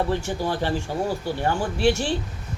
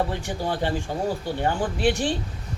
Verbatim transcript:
বলছে তোমাকে আমি সমস্ত নিয়ামত দিয়েছি,